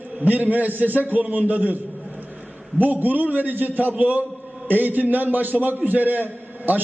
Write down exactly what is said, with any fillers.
bir müessese konumundadır. Bu gurur verici tablo eğitimden başlamak üzere